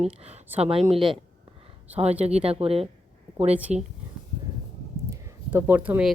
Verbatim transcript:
সবাই মিলে সহযোগিতা করে করেছি। তো প্রথমে